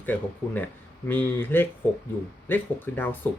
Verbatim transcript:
เกิดของคุณเนี่ยมีเลขหกอยู่เลขหกคือดาวศุกร์